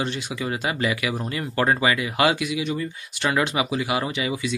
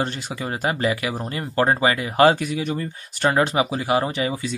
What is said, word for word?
इसका क्या हो जाता है, ब्लैक है, ब्राउन है। इंपॉर्टेंट पॉइंट है, हर किसी के जो भी स्टैंडर्ड्स में आपको लिखा रहा हूँ, चाहे वो फिजिकल